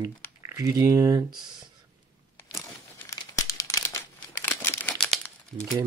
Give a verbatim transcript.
Ingredients. Okay,